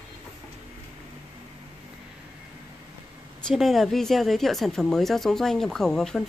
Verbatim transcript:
Trên đây là video giới thiệu sản phẩm mới do Dũng Doanh nhập khẩu và phân